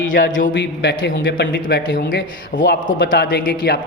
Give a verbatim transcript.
या जो भी बैठे होंगे पंडित बैठे होंगे वो आपको बता देंगे कि आप